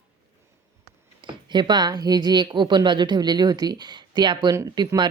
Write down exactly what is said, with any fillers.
हे पहा, ही जी एक ओपन बाजू ठेवलेली होती ती आपण टिप मार